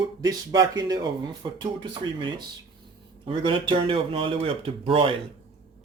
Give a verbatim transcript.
Put this back in the oven for two to three minutes, and we're going to turn the oven all the way up to broil.